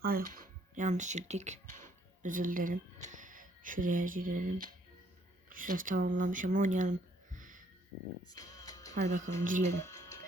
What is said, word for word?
Ay yok. Yanlış girdik. Özür dilerim. Şuraya girelim. Şurası tamamlanmış ama oynayalım. Hadi bakalım girelim.